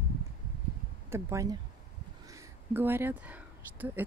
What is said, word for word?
Это баня. Говорят, что это